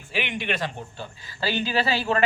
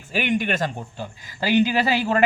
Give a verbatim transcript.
এর ইন্টিগ্রেশন করতে হবে। তাহলে ইন্টিগ্রেশন এই গোটা